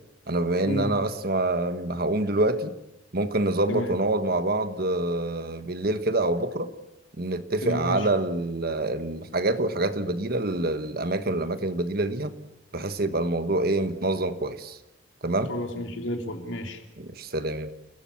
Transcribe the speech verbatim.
انا بما ان انا مم. بس ما هقوم دلوقتي، ممكن نظبط تمام. ونقعد مع بعض آه، بالليل كده او بكره، نتفق على ماشي. ال- الحاجات والحاجات البديله، ال- الاماكن والاماكن البديله ليها، بحيث يبقى الموضوع ايه متنظم كويس. تمام. خلاص ماشي زي الفل، ماشي. مش سلام.